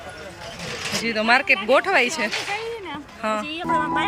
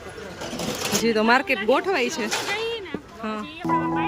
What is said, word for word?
હજી તો માર્કેટ ગોઠવાય છે. હા